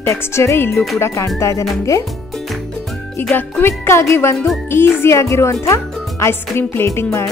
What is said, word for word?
ಟೆಕ್ಸ್ಚರೇ ಇಲ್ಲೂ ಕೂಡ ಕಾಣ್ತಾ ಇದೆ ನಮಗೆ. ಈಗ ಕ್ವಿಕ್ ಆಗಿ ಒಂದು ಈಸಿ ಆಗಿರುವಂತ ಐಸ್ ಕ್ರೀಮ್ ಪ್ಲೇಟಿಂಗ್